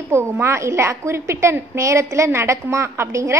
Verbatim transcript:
போகுமா இல்லை குறிப்பிட்ட நேரத்தில் நடக்குமா அப்படிங்கிற